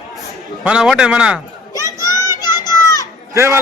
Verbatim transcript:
म्हणा वाटे म्हणा जय